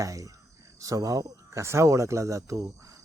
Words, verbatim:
आहे, स्वभाव कसा ओळखला जातो,